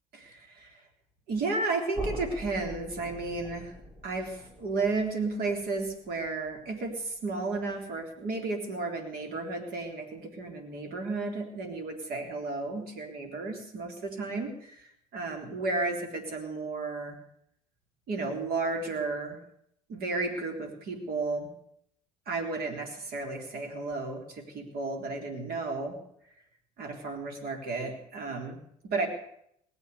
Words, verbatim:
Yeah, I think it depends. I mean, I've lived in places where if it's small enough or if maybe it's more of a neighborhood thing, I think if you're in a neighborhood, then you would say hello to your neighbors most of the time. Um, whereas if it's a more, you know, larger, varied group of people, I wouldn't necessarily say hello to people that I didn't know at a farmer's market. Um, but I